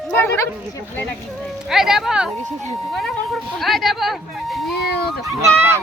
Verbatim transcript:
এই দেব এই দেব